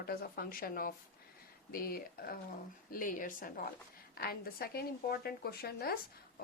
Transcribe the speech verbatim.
what is a function of the uh, layers and all. And the second important question is